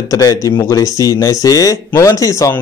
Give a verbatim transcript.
แต่ดิโมคราซีในเสเมื่อวันที่สอง